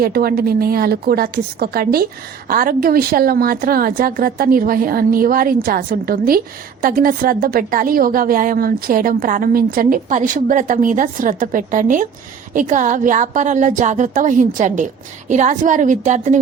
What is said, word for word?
ఎటువంటి నిర్ణయాలు కూడా తీసుకోకండి. ఆరోగ్య విషయాల్లో మాత్రం అజాగ్రత్త నిర్వహి నివారించాల్సి ఉంటుంది. తగిన శ్రద్ధ పెట్టాలి. యోగా వ్యాయామం చేయడం ప్రారంభించండి. పరిశుభ్రత మీద శ్రద్ధ పెట్టండి. ఇక వ్యాపారాల్లో జాగ్రత్త వహించండి. ఈ రాశి వారి విద్యార్థిని